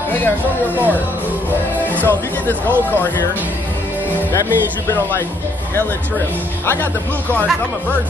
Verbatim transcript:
Hey guys, show me your card. So if you get this gold card here, that means you've been on like hella trips. I got the blue card, so I'm a virgin.